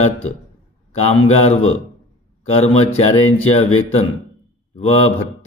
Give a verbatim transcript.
कामगार व कर्मचाऱ्यांच्या वेतन व भत्ते